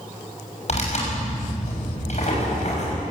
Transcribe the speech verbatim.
(no speech)